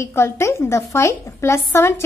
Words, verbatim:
equal to இந்த five plus seven